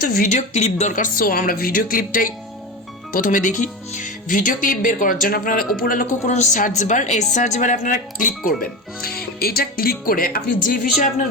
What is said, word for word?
তো video clip দরকার। So আমরা ভিডিও ক্লিপটাই প্রথমে দেখি। ভিডিও ক্লিপ বের করার জন্য আপনারা উপরে লক্ষ্য করুন সার্চ বার, এই সার্চ বারে আপনারা ক্লিক করবেন। এইটা ক্লিক করে আপনি যে বিষয়ে আপনার